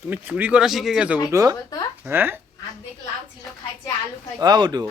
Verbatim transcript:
তুমি চুরি করা শিখে গেছো বুটু? হ্যাঁ? অর্ধেক লাউ ছিল খাইছে, আলু খাইছে। ও বুটু